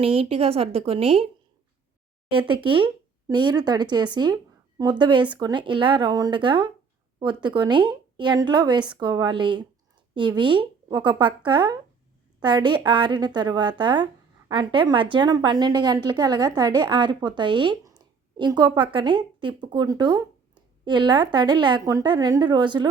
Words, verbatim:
నీట్గా సర్దుకొని చేతికి నీరు తడిచేసి ముద్ద వేసుకొని ఇలా రౌండ్గా ఒత్తుకొని ఎండలో వేసుకోవాలి. ఇవి ఒక పక్క తడి ఆరిన తర్వాత అంటే మధ్యాహ్నం పన్నెండు గంటలకి అలాగా తడి ఆరిపోతాయి. ఇంకో పక్కని తిప్పుకుంటూ ఇలా తడి లేకుండా రెండు రోజులు